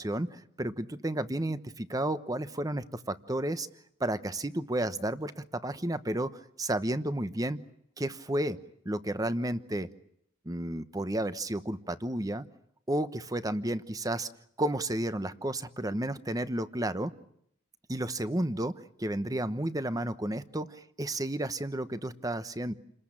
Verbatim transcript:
pero que tú tengas bien identificado cuáles fueron estos factores para que así tú puedas dar vuelta a esta página, pero sabiendo muy bien qué fue lo que realmente mm, podría haber sido culpa tuya o que fue también quizás cómo se dieron las cosas, pero al menos tenerlo claro. Y lo segundo, que vendría muy de la mano con esto, es seguir haciendo lo que tú estás haciendo,